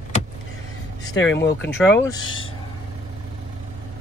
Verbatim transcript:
Steering wheel controls.